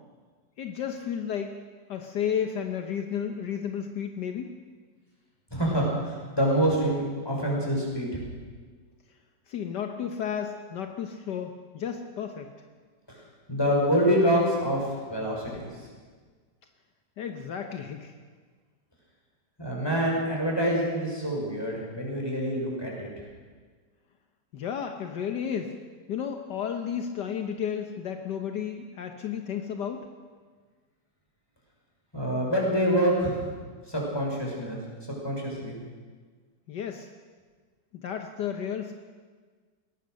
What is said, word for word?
It just feels like a safe and a reasonable, reasonable speed, maybe. The most offensive speed. See, not too fast, not too slow, just perfect. The Goldilocks of velocities. Exactly. Uh, man, advertising is so weird when you really look at it. Yeah, it really is. You know, all these tiny details that nobody actually thinks about. Uh, but they work subconsciously. Subconsciously. Yes, that's the real